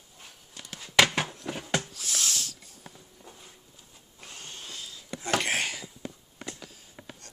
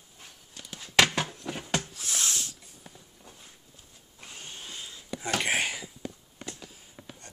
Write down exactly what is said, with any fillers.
Okay.